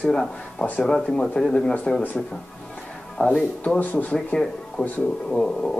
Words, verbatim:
pa se vratim u atelje da bi nastavio da slikam. Ali to su slike koje su